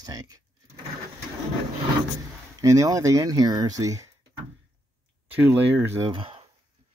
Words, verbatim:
tank. And the only thing in here is the two layers of